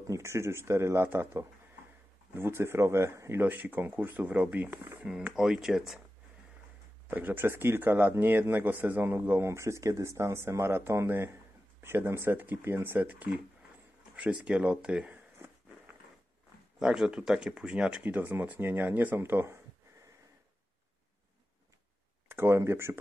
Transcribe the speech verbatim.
trzy czy cztery lata to dwucyfrowe ilości konkursów robi ojciec. Także przez kilka lat, nie jednego sezonu gołąb, wszystkie dystanse, maratony, siedemsetki, pięćsetki, wszystkie loty. Także tu takie późniaczki do wzmocnienia. Nie są to gołębie przypadkowe.